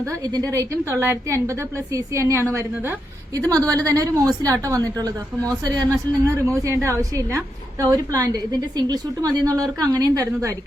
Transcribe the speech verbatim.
ഇതിന്റെ റേറ്റും തൊള്ളായിരത്തി അൻപത് പ്ലസ് സി സി തന്നെയാണ് വരുന്നത്. ഇതും അതുപോലെ തന്നെ ഒരു മോസിലാട്ടോ വന്നിട്ടുള്ളത്. അപ്പൊ മോസ് ഒരു കാരണവശാലും നിങ്ങൾ റിമൂവ് ചെയ്യേണ്ട ആവശ്യമില്ല. ഒരു പ്ലാന്റ് ഇതിന്റെ സിംഗിൾ ഷൂട്ട് മതി എന്നുള്ളവർക്ക് അങ്ങനെയും തരുന്നതായിരിക്കും.